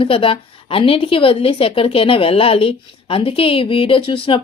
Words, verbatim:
కదా, అన్నిటికీ వదిలేసి ఎక్కడికైనా వెళ్ళాలి. అందుకే ఈ వీడియో చూసినప్పుడు